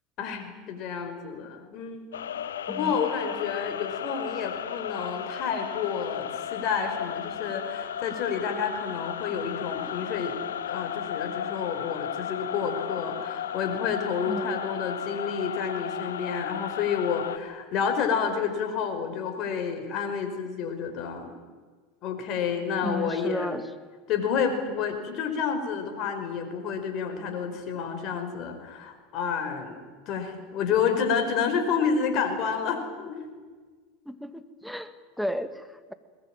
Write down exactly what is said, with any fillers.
哎，是这样子的，嗯。不过我感觉有时候你也不能太过期待什么，就是在这里大家可能会有一种萍水呃，就是呃，只是我我就是个过客，我也不会投入太多的精力在你身边。然后所以我了解到了这个之后，我就会安慰自己，我觉得 OK，那嗯，我也是的，是对，不会不会就就这样子的话，你也不会对别人有太多的期望，这样子，啊，对，我觉得我只能只能是封闭自己感官了。对，